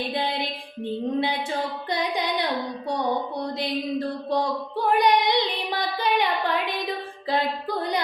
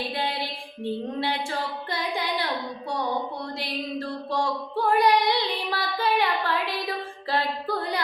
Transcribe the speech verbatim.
ನಿನ್ನ ಚೊಕ್ಕತನವು ಪೋಪುದೆಂದು ಪೊಕ್ಕುಳಲ್ಲಿ ಮಕ್ಕಳ ಪಡೆದು ಕಕ್ಕುಲ